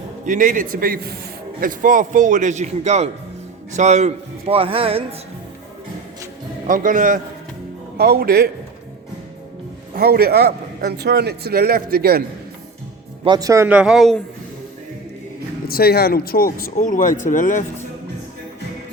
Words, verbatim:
you need it to be f as far forward as you can go. So by hand, I'm gonna hold it, hold it up and turn it to the left again. If I turn the whole, the T-handle torques all the way to the left,